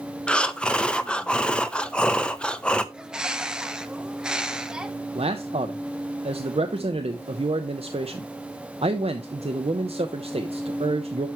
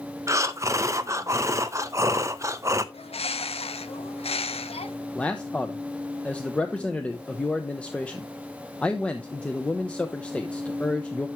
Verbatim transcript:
Last autumn, as the representative of your administration, I went into the women's suffrage states to urge your